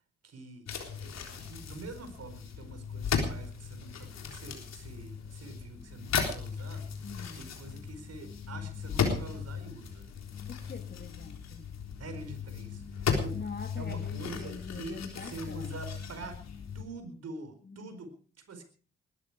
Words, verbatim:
que, da mesma forma que tem umas coisas que faz que você nunca você, você, você viu que você nunca vai usar, tem coisa que você acha que você nunca vai usar e usa. O que, por exemplo? Regra de três. Nossa, é uma coisa que você usa pra tudo, tudo. Tipo assim,